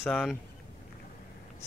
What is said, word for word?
Sun.